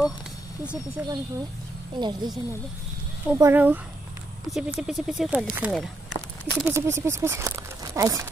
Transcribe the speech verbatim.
पछि पछि गरेको हो यिनीहरु दुईजनाले उ पर पछि पछि पछि पछि गर्दैछ मेरो पछि पछि पछि पछि पछि आइस